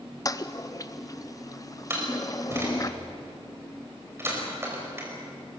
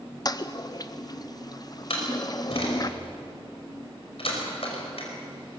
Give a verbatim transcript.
(no speech)